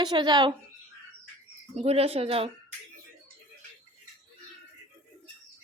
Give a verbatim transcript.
এসো যাও, ঘুরে এসো যাও।